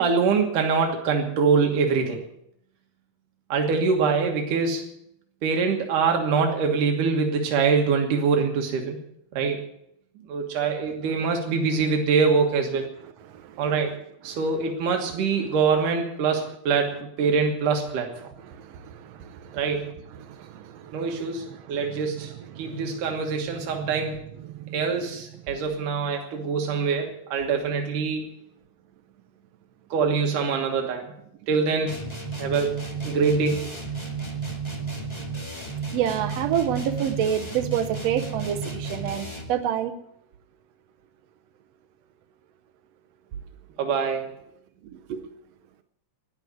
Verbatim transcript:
alone cannot control everything. I'll tell you why. Because parents are not available with the child twenty-four into seven, right? Uh, child, they must be busy with their work as well. All right. So it must be government plus plat- parent plus platform, right? No issues. Let's just keep this conversation sometime else. As of now, I have to go somewhere. I'll definitely call you some another time. Till then, have a great day. Yeah, have a wonderful day. This was a great conversation, and bye bye. Bye bye.